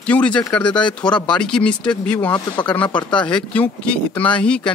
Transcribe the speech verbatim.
क्यों रिजेक्ट कर देता है, थोड़ा बारीकी मिस्टेक भी वहाँ पे पकड़ना पड़ता है, क्योंकि इतना ही